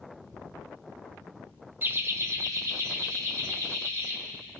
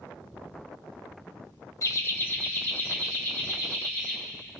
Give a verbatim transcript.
(no speech)